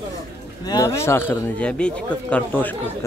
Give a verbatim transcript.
Для сахарных диабетиков картошка.